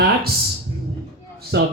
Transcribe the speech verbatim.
Acts